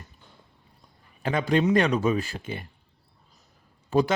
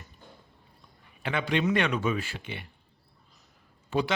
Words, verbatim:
એના પ્રેમને અનુભવી શકીએ. પોતા